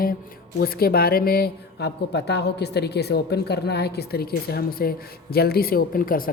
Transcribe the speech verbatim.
उसके बारे में आपको पता हो किस तरीके से ओपन करना है, किस तरीके से हम उसे जल्दी से ओपन कर सकते हैं।